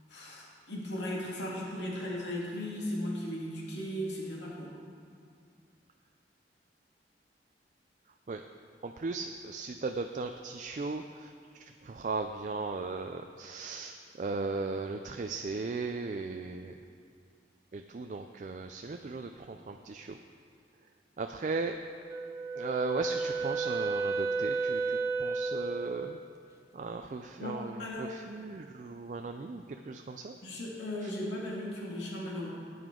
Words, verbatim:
Il pourrait être ça, je pourrais être, être avec lui, c'est moi qui vais l'éduquer, et cetera. Ouais. En plus, si tu adoptes un petit chiot, tu pourras bien euh, euh, le tresser et, et tout. Donc, euh, c'est mieux toujours de prendre un petit chiot. Après, euh, où est-ce que tu penses euh, en adopter? Tu, tu penses euh, à un refuge, Non, un alors, refuge ou un ami, quelque chose comme ça? je euh, j'ai pas d'amis qui ont des chiens malheureux.